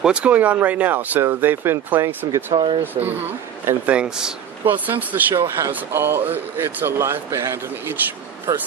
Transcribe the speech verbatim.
What's going on right now? So they've been playing some guitars and, mm-hmm. and things. Well, since the show has all, it's a live band, and each person